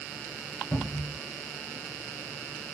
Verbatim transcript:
(no speech)